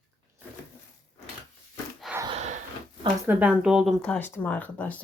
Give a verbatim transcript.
Aslında ben doldum taştım arkadaşlar.